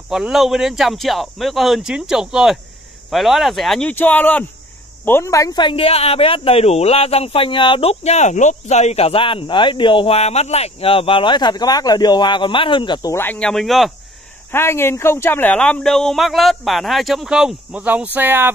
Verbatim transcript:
còn lâu mới đến trăm triệu, mới có hơn chín chục thôi. Phải nói là rẻ như cho luôn. Bốn bánh phanh đĩa a bê ét đầy đủ, la răng phanh đúc nhá, lốp dày cả dàn. Đấy, điều hòa mát lạnh. à, Và nói thật các bác là điều hòa còn mát hơn cả tủ lạnh nhà mình cơ. Hai nghìn không trăm lẻ lăm Daewoo Max Plus bản hai chấm không, một dòng xe